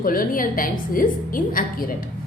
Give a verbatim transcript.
colonial times is inaccurate.